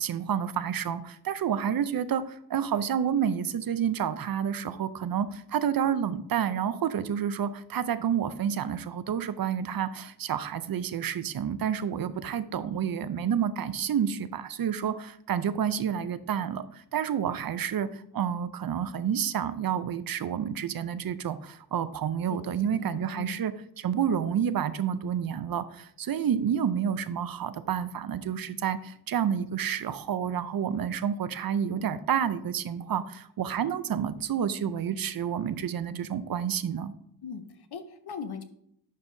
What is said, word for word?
情况的发生。但是我还是觉得，哎，好像我每一次最近找他的时候，可能他都有点儿冷淡，然后或者就是说他在跟我分享的时候，都是关于他小孩子的一些事情，但是我又不太懂，我也没那么感兴趣吧，所以说感觉关系越来越淡了。但是我还是，嗯，可能很想要维持我们之间的这种呃朋友的，因为感觉还是挺不容易吧，这么多年了。所以你有没有什么好的办法呢？就是在这样的一个时候，然后我们生活差异有点儿大的一个情况，我还能怎么做去维持我们之间的这种关系呢？嗯，哎，那你们就